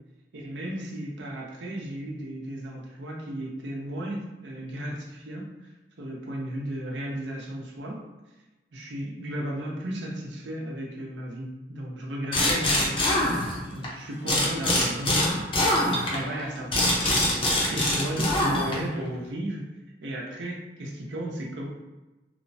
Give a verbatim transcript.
Et même si par après, j'ai eu des des emplois qui étaient moins, heu, gratifiants sur le point de vue de réalisation de soi, je suis globalement plus satisfait avec, heu, ma vie. Donc je regrette pas grand-chose. Donc je suis content d'avoir mis le travail à sa place. Et toi, tu fais des moyens pour vivre et après, qu'est-ce qui compte, c'est co